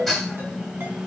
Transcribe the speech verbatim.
(no speech)